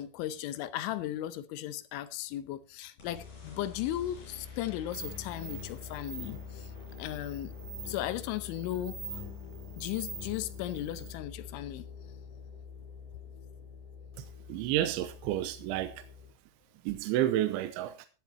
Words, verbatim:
questions. Like I have a lot of questions to ask you, but like, but do you spend a lot of time with your family? Um, so I just want to know, do you do you spend a lot of time with your family? Yes, of course. Like it's very, very vital.